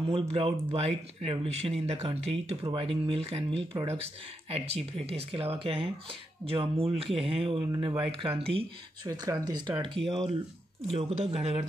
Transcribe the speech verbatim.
Amul brought white revolution in the country to providing milk and milk products at cheap rate। इसके अलावा क्या है, जो अमूल के हैं उन्होंने वाइट क्रांति, श्वेत क्रांति स्टार्ट किया और लोगों को तक घर घर